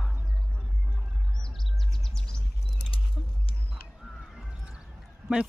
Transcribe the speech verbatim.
My